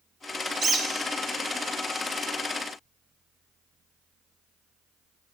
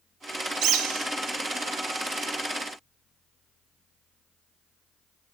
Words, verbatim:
(no speech)